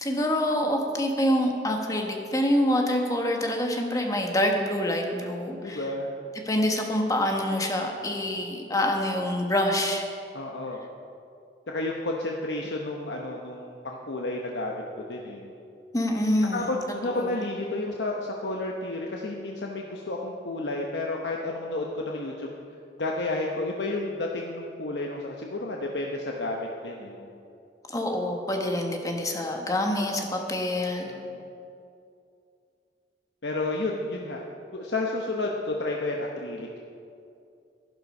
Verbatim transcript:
Siguro okey pa yung acrylic, pero yung watercolor talaga siyempre may dark blue, light blue. 'Di ba? Depende sa kung paano mo siya i-aano yung brush. Oo. Tsaka yung concentration nung ano, nung pangkulay na gamit mo din, eh. Tsaka Mm, 'pag dun ako totoo. nalilito yung sa sa color theory kasi minsan may gusto akong kulay pero kahit anong nood ko ng YouTube, gagayahin ko iba yung dating nung kulay nung sa siguro nga depende sa gamit din, eh, 'no? Oo, puwede rin depende sa gamit, sa papel. Pero yun, yun nga, sa susunod to-try ko yang acrylic.